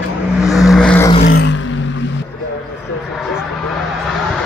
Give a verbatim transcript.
(no speech)